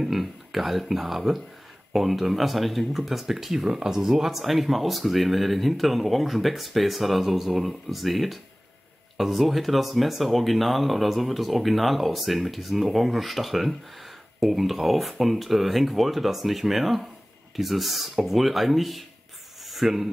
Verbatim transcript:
gehalten habe. Und ähm, das ist eigentlich eine gute Perspektive. Also so hat es eigentlich mal ausgesehen, wenn ihr den hinteren orangen Backspacer da so, so seht. Also so hätte das Messer original oder so wird das Original aussehen mit diesen orangen Stacheln obendrauf. Und äh, Henk wollte das nicht mehr. Dieses, obwohl eigentlich für ein